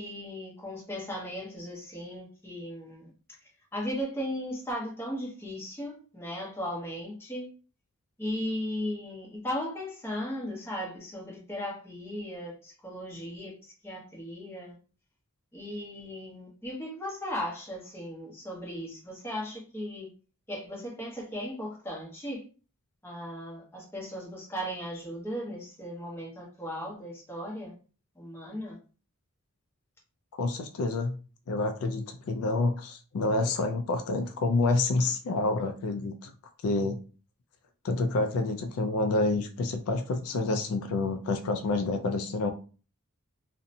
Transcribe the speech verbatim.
e com os pensamentos assim que a vida tem estado tão difícil, né, atualmente, e estava pensando, sabe, sobre terapia, psicologia, psiquiatria, e, e o que que você acha, assim, sobre isso? Você acha que, que- você pensa que é importante ah, as pessoas buscarem ajuda nesse momento atual da história humana? Com certeza. Eu acredito que não, não é só importante, como é essencial, eu acredito. Porque, tanto que eu acredito que uma das principais profissões, assim, para as próximas décadas serão